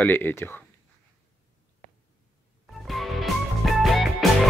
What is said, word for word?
этих.